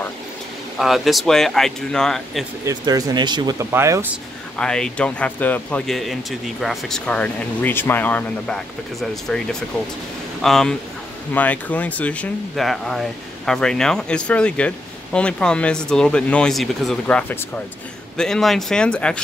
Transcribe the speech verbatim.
Uh, this way I do not, if, if there's an issue with the BIOS, I don't have to plug it into the graphics card and reach my arm in the back, because that is very difficult. Um, my cooling solution that I have right now is fairly good. The only problem is it's a little bit noisy because of the graphics cards. The inline fans actually